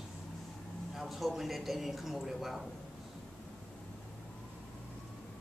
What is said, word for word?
I was hoping that they didn't come over there while